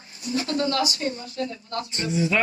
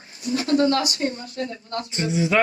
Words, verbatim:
Ну, до нашої машини, бо нас вже...